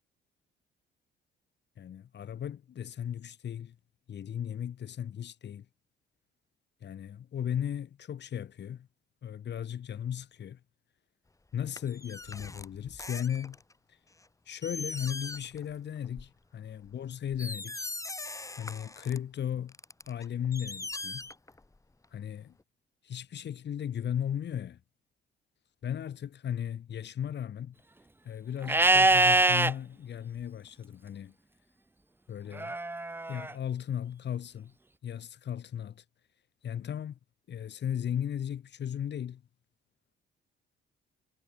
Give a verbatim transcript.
Yani araba desen lüks değil. Yediğin yemek desen hiç değil. Yani o beni çok şey yapıyor. Ee, Birazcık canımı sıkıyor. Nasıl yatırım yapabiliriz? Yani şöyle hani biz bir şeyler denedik. Hani borsayı denedik. Hani kripto alemini denedik diyeyim. Hani hiçbir şekilde güven olmuyor ya. Ben artık hani yaşıma rağmen e, birazcık şey kafasına gelmeye başladım. Hani böyle ya altın al kalsın, yastık altına at. Yani tamam, e, seni zengin edecek bir çözüm değil.